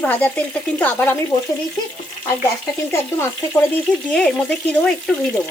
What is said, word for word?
ভাজা তেলটা কিন্তু আবার আমি বসে দিয়েছি আর গ্যাসটা কিন্তু একদম আস্তে করে দিয়েছি। দিয়ে এর মধ্যে কী দেবো, একটু ঘি দেবো।